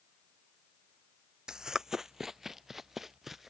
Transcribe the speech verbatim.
(no speech)